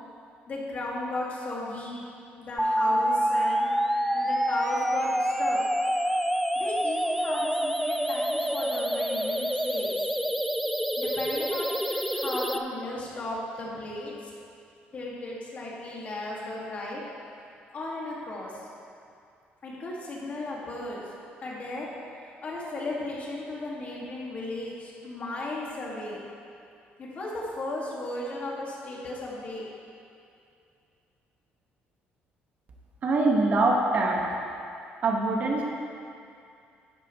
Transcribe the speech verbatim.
The ground got soggy, the houses sank, and the cows got stuck. They even had a secret times for the music says. Depending on how the miller stopped the blades, tilted it slightly left or right, or in a cross. It could signal a birth, a death, or a celebration to the neighboring village miles away. It was the first version of a status update. I love that. A wooden